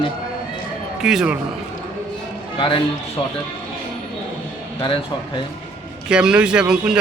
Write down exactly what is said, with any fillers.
কি ছিল current শর্টের current short খায় কেমনে হয়েছে এবং কোন